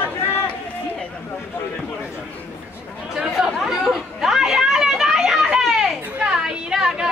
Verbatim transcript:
Ce ne so più! Dai Ale, dai Ale! Dai raga!